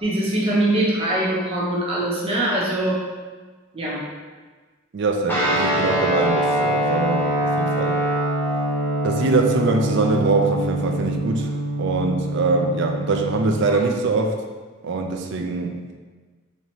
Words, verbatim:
dieses Vitamin D drei bekommen und alles, ne? Also, ja. Ja, safe. Also ich bin auch der Meinung, dass es einfach äh, auf jeden Fall, dass jeder Zugang zur Sonne braucht, auf jeden Fall finde ich gut. Und äh, ja, in Deutschland haben wir es leider nicht so oft und deswegen